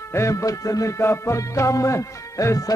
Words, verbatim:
ए बचन का पक्का मैं